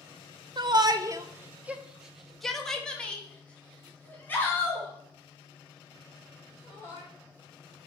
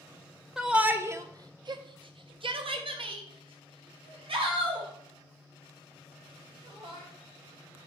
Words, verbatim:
Who are you? Get, get away from me! No!